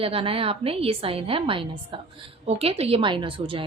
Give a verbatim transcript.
लगाना है आपने, ये साइन है माइनस का। ओके, तो ये माइनस हो जाएगा।